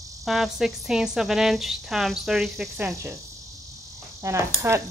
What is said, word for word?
five sixteenths of an inch times thirty-six inches. And I cut